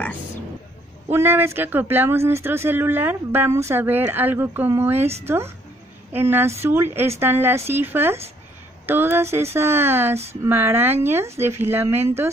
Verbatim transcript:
paz. Una vez que acoplamos nuestro celular, vamos a ver algo como esto. En azul están las hifas, todas esas marañas de filamentos